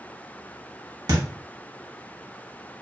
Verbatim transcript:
(no speech)